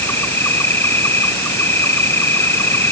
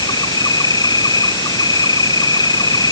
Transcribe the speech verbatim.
(no speech)